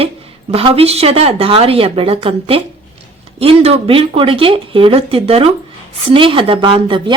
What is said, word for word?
ಭವಿಷ್ಯದ ದಾರಿಯ ಬೆಳಕಂತೆ. ಇಂದು ಬೀಳ್ಕೊಡುಗೆ ಹೇಳುತ್ತಿದ್ದರು ಸ್ನೇಹದ ಬಾಂಧವ್ಯ